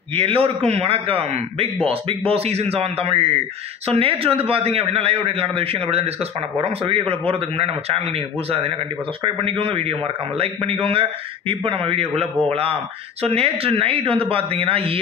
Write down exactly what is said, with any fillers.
எல்லோருக்கும் வணக்கம். Big pass big Boss season seven Tamil. So நேற்று வந்து பார்த்தீங்க அப்படின்னா லைவ் அப்டேட் நடந்த விஷயங்கள் பற்றி தான் டிஸ்கஸ் பண்ண போகிறோம். ஸோ வீடியோக்குள்ள போகிறதுக்கு முன்னாடி நம்ம சேனல் நீங்கள் புதுசாக இருந்தீங்கன்னா கண்டிப்பாக சப்ஸ்கிரைப் பண்ணிக்கோங்க, வீடியோ மறக்காமல் லைக் பண்ணிக்கோங்க. இப்போ நம்ம வீடியோக்குள்ளே போகலாம். ஸோ நேற்று நைட் வந்து பார்த்தீங்கன்னா